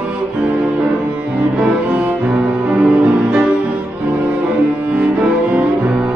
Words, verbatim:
(no speech)